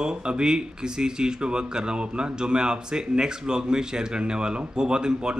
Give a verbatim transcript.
तो अभी किसी चीज पे वर्क कर रहा हूँ अपना, जो मैं आपसे नेक्स्ट ब्लॉग में शेयर करने वाला हूँ। वो बहुत इंपॉर्टेंट